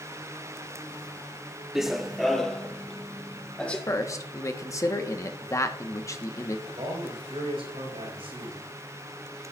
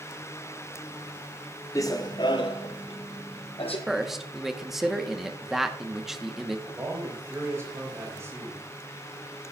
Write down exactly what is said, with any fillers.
First, we may consider in it that in which the image all the materials come at sea.